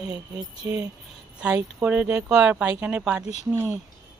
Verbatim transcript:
হয়ে গেছে, সাইড করে রেখো আর পায়খানে পা দিস নি।